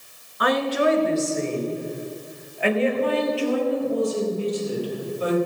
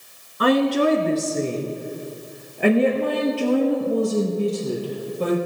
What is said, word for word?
I enjoyed this scene, and yet my enjoyment was embittered both